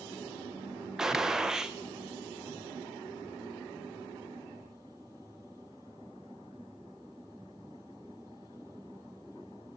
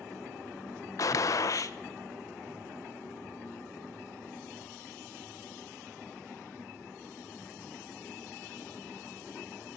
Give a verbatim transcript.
(no speech)